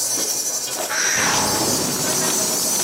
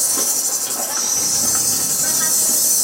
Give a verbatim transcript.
(no speech)